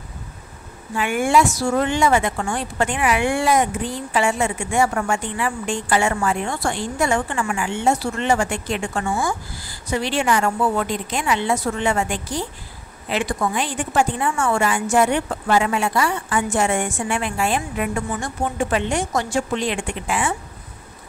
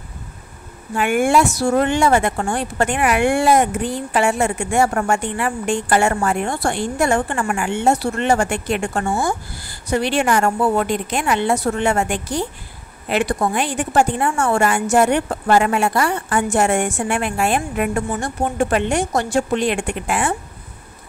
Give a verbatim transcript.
நல்லா சுருள வதக்கணும். இப்போ பார்த்தீங்கன்னா நல்ல க்ரீன் கலரில் இருக்குது. அப்புறம் பார்த்தீங்கன்னா அப்படியே கலர் மாறிடும். ஸோ இந்த அளவுக்கு நம்ம நல்லா சுருள வதக்கி எடுக்கணும். ஸோ வீடியோ நான் ரொம்ப ஓட்டியிருக்கேன். நல்லா சுருள வதக்கி எடுத்துக்கோங்க. இதுக்கு பார்த்தீங்கன்னா நான் ஒரு அஞ்சாறு வரமிளகாய், அஞ்சாறு சின்ன வெங்காயம், ரெண்டு மூணு பூண்டு பல், கொஞ்சம் புளி எடுத்துக்கிட்டேன்.